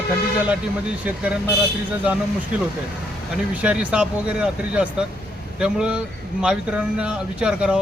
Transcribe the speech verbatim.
थंडीच्या लाटीमध्ये शेतकऱ्यांना रात्रीचं जाणं मुश्किल होतं आहे आणि विषारी साप वगैरे रात्रीचे असतात, त्यामुळं महावितरणानं विचार करावा.